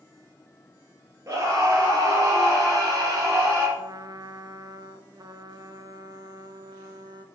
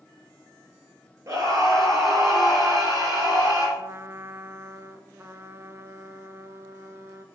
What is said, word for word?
(no speech)